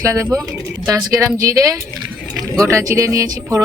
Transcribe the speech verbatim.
মশলা দেবো দশ গ্রাম জিরে, গোটা জিরে নিয়েছি ফোড়ন